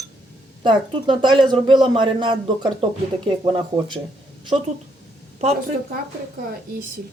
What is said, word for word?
Так, тут Наталя зробила маринад до картоплі, такий, як вона хоче. Що тут? Паприка? Просто каприка і сіль.